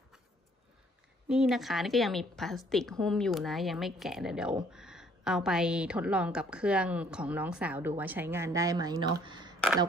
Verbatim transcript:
นี่นะคะนี่ก็ยังมีพลาสติกหุ้มอยู่นะยังไม่แกะเดี๋ยวเอาไปทดลองกับเครื่องของน้องสาวดูว่าใช้งานได้ไหมเนาะแล้ว